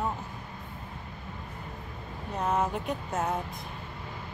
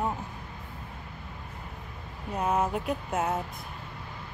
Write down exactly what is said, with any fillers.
Oh. Yeah, look at that.